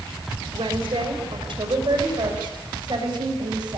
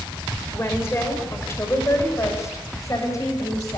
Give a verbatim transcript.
Wednesday, October thirty-first, seventeen eighty-seven.